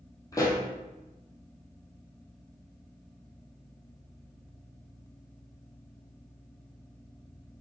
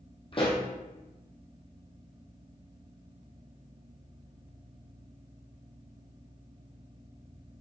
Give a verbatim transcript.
(no speech)